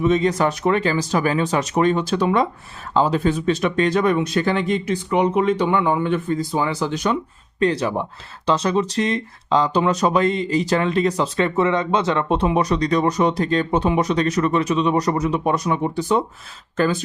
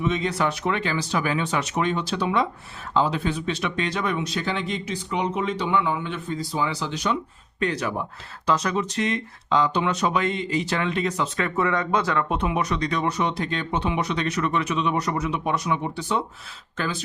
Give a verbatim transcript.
ফেসবুকে গিয়ে সার্চ করে কেমিস্ট হাব এনইউ সার্চ করেই হচ্ছে তোমরা আমাদের ফেসবুক পেজটা পেয়ে যাবে এবং সেখানে গিয়ে একটু স্ক্রল করলেই তোমরা নন মেজর ফিজিক্স ওয়ানের সাজেশন পেয়ে যাবা। তো আশা করছি তোমরা সবাই এই চ্যানেলটিকে সাবস্ক্রাইব করে রাখবা যারা প্রথম বর্ষ দ্বিতীয় বর্ষ থেকে প্রথম বর্ষ থেকে শুরু করে চতুর্থ বর্ষ পর্যন্ত পড়াশোনা করতেছো। কেমিস্ট্রি